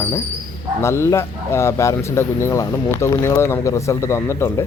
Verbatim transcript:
ആണ്. നല്ല പാരൻസിൻ്റെ കുഞ്ഞുങ്ങളാണ്. മൂത്ത കുഞ്ഞുങ്ങൾ നമുക്ക് റിസൾട്ട് തന്നിട്ടുണ്ട്.